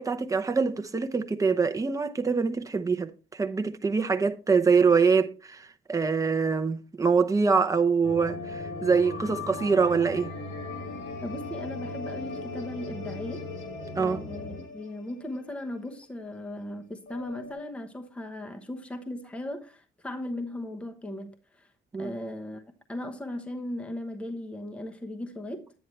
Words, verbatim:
بتاعتِك أو الحاجة اللي بتفصلِك الكتابة، إيه نوع الكتابة اللي أنتِ بتحبيها؟ بتحبي تكتبي حاجات زي روايات، آمم، مواضيع أو زي قصص قصيرة والّا إيه؟ بُصّي، أنا باحب أوي الكتابة الإبداعية، آه. يعني ممكن مثلًا أبُص في السما مثلًا أشوفها أشوف شكل سحابة، فأعمل منها موضوع كامل. إمم. آآ، أنا أصلًا عشان أنا مجالي يعني أنا خريجة لغات،